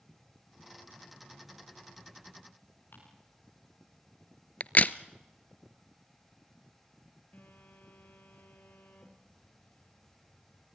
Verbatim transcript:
(no speech)